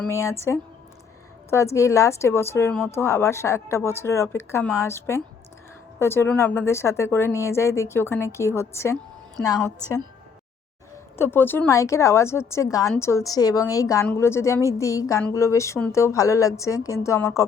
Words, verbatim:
মেয়ে আছে। তো আজকে এই লাস্ট এবছরের মতো, আবার একটা বছরের অপেক্ষা, মা আসবে। তো চলুন আপনাদের সাথে করে নিয়ে যাই, দেখি ওখানে কি হচ্ছে না হচ্ছে। তো প্রচুর মাইকের আওয়াজ হচ্ছে, গান চলছে, এবং এই গানগুলো যদি আমি দিই, গানগুলো বেশ শুনতেও ভালো লাগছে, কিন্তু আমার